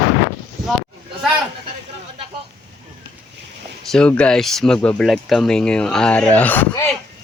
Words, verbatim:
So guys, magbablog kami ngayong araw.